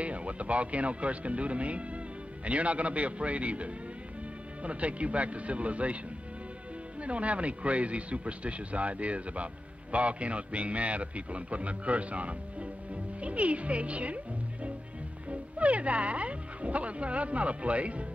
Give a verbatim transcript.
what the volcano curse can do to me. And you're not going to be afraid either. I'm going to take you back to civilization. They don't have any crazy, superstitious ideas about volcanoes being mad at people and putting a curse on them. Civilization? Where's that? Well, it's not, that's not a place.